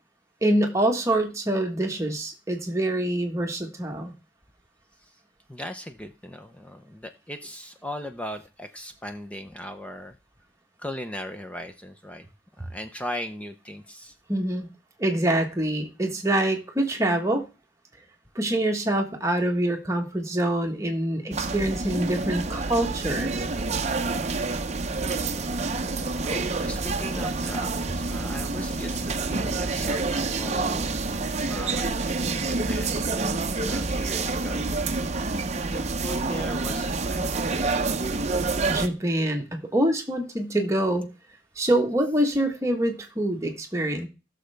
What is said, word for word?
In all sorts of dishes. It's very versatile. That's a good to know. You know that it's all about expanding our culinary horizons, right? Uh, and trying new things. Mhm. Exactly. It's like with travel, pushing yourself out of your comfort zone in experiencing different cultures. Uh, speaking of travel, uh, I was just looking at some photos from Mexico City a few years ago. The food there was incredible. Japan. I've always wanted to go. So, what was your favorite food experience?